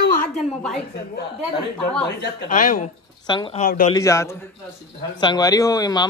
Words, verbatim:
आज जन मोबाइल दे दे आयो संग हां डॉली जात संगवारी हो इमाम